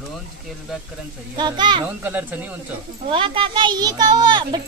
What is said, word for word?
brown scale back करायचं brown कलरचं नाही उंच हो काका ई का